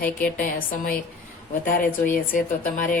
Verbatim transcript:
થાય કે સમય વધારે જોઈએ છે તો તમારે